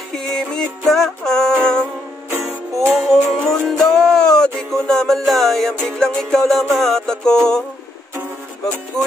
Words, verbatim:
tahimik na ang buong mundo. Di ko na malayang biglang ikaw lang at ako mag